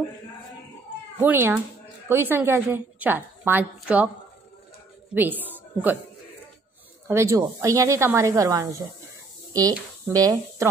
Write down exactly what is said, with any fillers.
ગુણ્યા કઈ સંખ્યા છે ચાર, પાંચ ચોક વીસ. ગુડ. હવે જુઓ અહીંયાથી તમારે કરવાનું છે એક બે ત્રણ